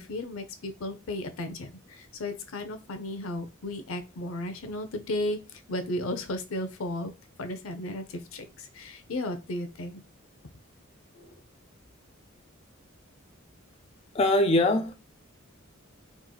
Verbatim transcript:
fear makes people pay attention. So it's kind of funny how we act more rational today, but we also still fall for the same narrative tricks. Yeah, what do you think? Uh, yeah,